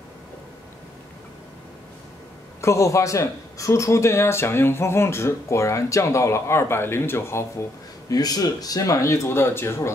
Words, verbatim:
课后发现，输出电压响应峰峰值果然降到了二百零九毫伏，于是心满意足地结束了